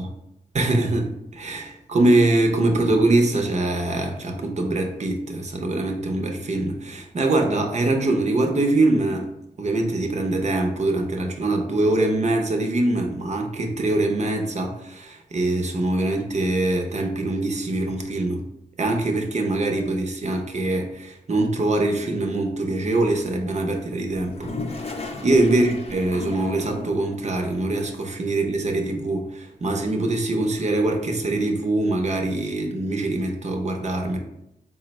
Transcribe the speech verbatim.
Come, come protagonista c'è c'è appunto Brad Pitt, è stato veramente un bel film. Beh, guarda, hai ragione, riguardo ai film, ovviamente ti prende tempo durante la giornata, due ore e mezza di film, ma anche tre ore e mezza, e sono veramente tempi lunghissimi per un film. E anche perché magari potresti anche non trovare il film molto piacevole, sarebbe una perdita di tempo. Io invece eh, sono l'esatto contrario, non riesco a finire le serie T V, ma se mi potessi consigliare qualche serie T V, magari mi ci rimetto a guardarmi.